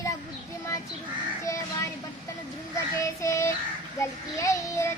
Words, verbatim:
బుద్ధి మార్చి రుద్దించే వారి భర్తను దృంగ చేసే గల్కి